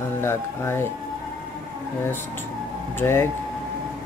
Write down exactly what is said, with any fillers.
unlock. I just drag